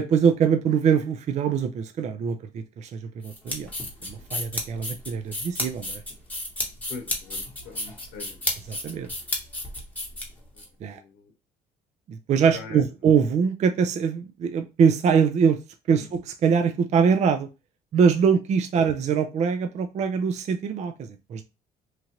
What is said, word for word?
Depois ele acabei por não ver o final, mas eu penso que não, não acredito que eles sejam pilotos de avião. Uma falha daquelas aqui é inadmissível, não é? Pois, é muito sério. Exatamente. É. E depois acho que houve, houve um que até se, ele, pensar, ele, ele pensou que se calhar aquilo estava errado, mas não quis estar a dizer ao colega para o colega não se sentir mal. Quer dizer, depois